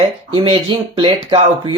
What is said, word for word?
imaging plate का उपयोग